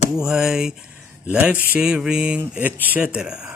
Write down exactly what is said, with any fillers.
buhay, life sharing, et cetera.